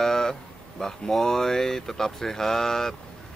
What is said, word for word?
Mbah Moy tetap sehat,